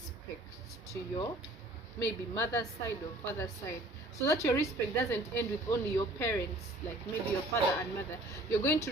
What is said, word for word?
respect to your maybe mother's side or father's side, so that your respect doesn't end with only your parents, like maybe your father and mother. You're going to